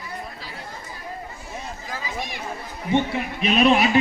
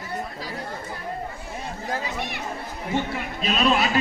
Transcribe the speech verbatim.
ಎಲ್ಲರೂ